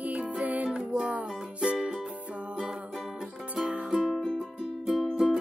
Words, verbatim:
even walls.